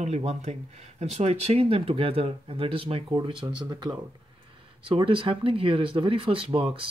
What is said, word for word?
only one thing. And so I chain them together, and that is my code which runs in the cloud. So what is happening here is the very first box